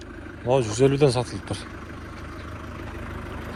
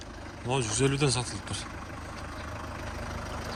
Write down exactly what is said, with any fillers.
жүз элүүдөн сатылып тұр.